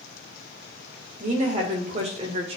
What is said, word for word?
Nina had been pushed in her